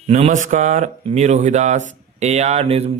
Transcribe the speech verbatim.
नमस्कार, मी Rohidas A R news